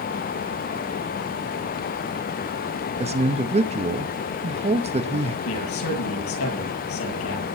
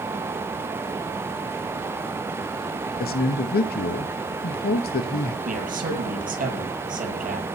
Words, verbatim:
As an individual, he holds that he... The absurdity is evident, said Gambler.